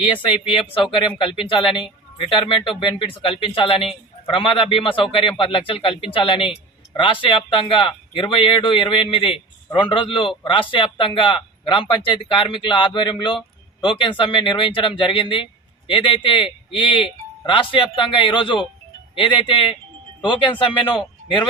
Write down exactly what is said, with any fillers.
ESI PF సౌకర్యం కల్పించాలని, retirement benefits కల్పించాలని, ప్రమాద బీమా సౌకర్యం పది లక్షలు కల్పించాలని రాష్ట్ర వ్యాప్తంగా ఇరవై ఏడు ఇరవై ఎనిమిది రెండు రోజులు రాష్ట్ర వ్యాప్తంగా గ్రామ పంచాయతీ కార్మికుల ఆధ్వర్యంలో టోకెన్ సమ్మె నిర్వహించడం జరిగింది. ఏదైతే ఈ రాష్ట్ర వ్యాప్తంగా ఈరోజు ఏదైతే టోకెన్ సమ్మెను నిర్వ